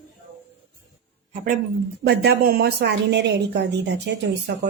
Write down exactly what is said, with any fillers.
આપણે બધા મોમોસ વારીને રેડી કરી દીધા છે, જોઈ શકો